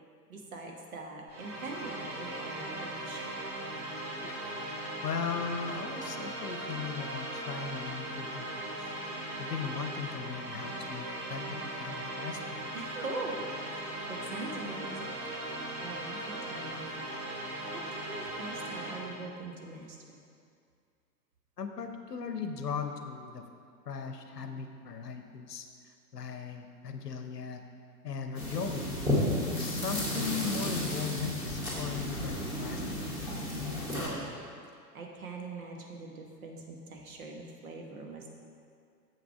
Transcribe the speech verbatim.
besides that impending marriage? Well, I was simply thinking about trying a new dish. I've been wanting to learn how to make better Italian pasta. Oh, that sounds amazing. I love Italian food. What kind of pasta are you hoping to master? I'm particularly drawn to the fresh, handmade varieties like angeliette and ravioli. Something more than exploring the classic cuisine. I can imagine the difference in texture and flavor must